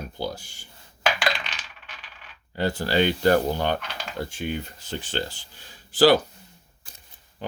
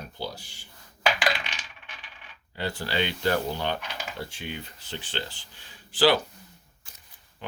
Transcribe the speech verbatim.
plus. That's an eight. That will not achieve success. So